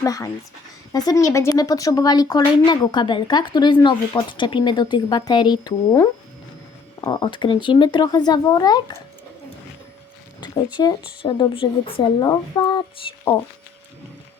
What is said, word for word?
mechanizm. Następnie będziemy potrzebowali kolejnego kabelka, który znowu podczepimy do tych baterii tu. O, odkręcimy trochę zaworek. Czekajcie, trzeba dobrze wycelować. O,